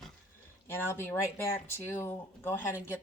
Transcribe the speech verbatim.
And I'll be right back to go ahead and get